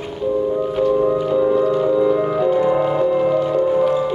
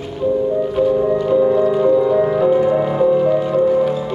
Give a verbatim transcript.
(no speech)